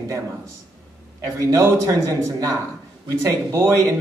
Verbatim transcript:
demos. Every no turns into nah. We take boy and